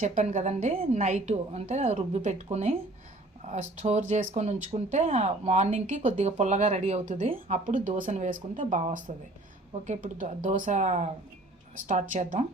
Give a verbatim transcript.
చెప్పాను కదండి, నైటు అంటే రుబ్బి పెట్టుకుని స్టోర్ చేసుకొని ఉంచుకుంటే మార్నింగ్కి కొద్దిగా పుల్లగా రెడీ అవుతుంది. అప్పుడు దోశను వేసుకుంటే బాగా వస్తుంది. ఓకే, ఇప్పుడు దోశ స్టార్ట్ చేద్దాం.